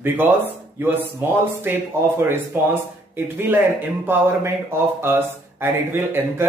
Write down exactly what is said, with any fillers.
Because your small step of a response, it will an empowerment of us and it will encourage